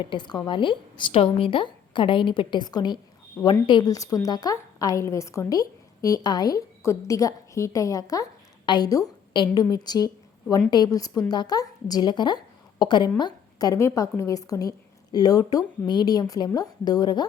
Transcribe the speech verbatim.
పెట్టేసుకోవాలి. స్టవ్ మీద కడాయిని పెట్టేసుకొని వన్ టేబుల్ స్పూన్ దాకా ఆయిల్ వేసుకోండి. ఈ ఆయిల్ కొద్దిగా హీట్ అయ్యాక ఐదు ఎండుమిర్చి, వన్ టేబుల్ స్పూన్ దాకా జీలకర్ర, ఒక రెమ్మ కరివేపాకును వేసుకొని లో టు మీడియం ఫ్లేమ్లో దూరగా